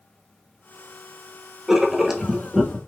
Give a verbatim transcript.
(no speech)